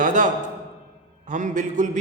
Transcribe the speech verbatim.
दादा हम बिल्कुल भी